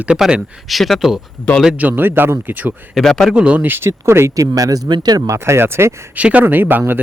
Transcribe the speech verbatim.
খেলতে পারেন সেটা তো দলের জন্যই দারুণ কিছু। এ ব্যাপারগুলো নিশ্চিত করেই টিম ম্যানেজমেন্টের মাথায় আছে, সে কারণেই বাংলাদেশ